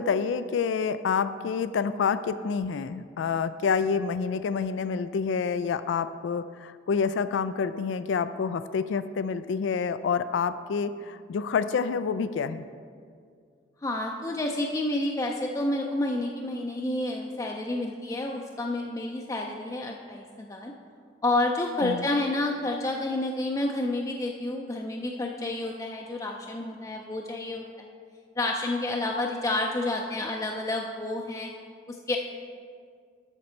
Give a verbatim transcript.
बताइए कि आपकी तनख्वाह कितनी है? अ, क्या ये महीने के महीने मिलती है या आप कोई ऐसा काम करती हैं कि आपको हफ्ते के हफ्ते मिलती है और आपके जो खर्चा है वो भी क्या है? हाँ, तो जैसे कि मेरी वैसे तो मेरे को महीने की महीने ही सैलरी मिलती है, उसका मे मेरी सैलरी है अट्ठाईस हज़ार और जो खर्चा है हुँ। ना, खर्चा कहीं न कहीं मैं घर में भी देती हूँ, घर में भी खर्च चाहिए होता है, जो राशन होता है वो चाहिए होता है। राशन के अलावा रिचार्ज हो जाते हैं अलग-अलग वो हैं, उसके